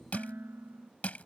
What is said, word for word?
(no speech)